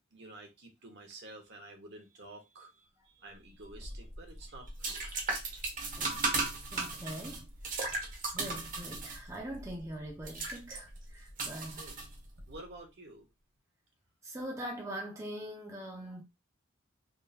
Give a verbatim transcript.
you know, I keep to myself and I wouldn't talk. I'm egoistic, but it's not true. Okay, great, great. I don't think you're egoistic, but What about you? so that one thing, um,